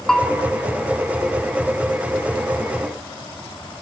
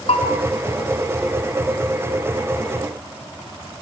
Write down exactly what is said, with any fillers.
(no speech)